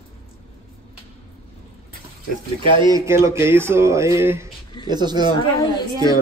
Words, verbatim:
Explica ahí qué es lo que hizo ahí. Esos que son.